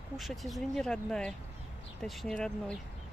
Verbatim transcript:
Кушать, извини, родная. Точнее, родной.